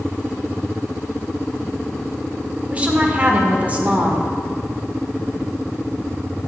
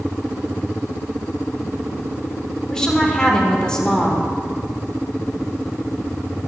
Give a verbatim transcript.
We shall not have him with us long.